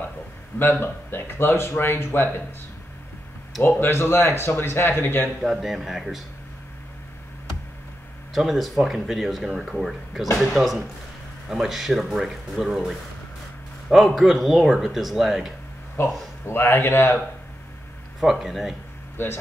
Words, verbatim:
rifle. Remember, they're close-range weapons. Oh, there's a lag. Somebody's hacking again. Goddamn hackers. Tell me this fucking video is going to record, because if it doesn't, I might shit a brick, literally. Oh, good lord, with this lag. Oh, lagging out. Fucking A. There's